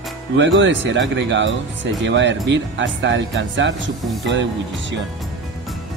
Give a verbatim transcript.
Luego de ser agregado, se lleva a hervir hasta alcanzar su punto de ebullición.